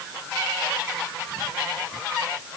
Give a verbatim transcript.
(no speech)